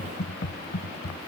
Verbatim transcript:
(no speech)